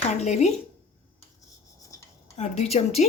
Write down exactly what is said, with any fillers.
खांडलेली अर्धी चमची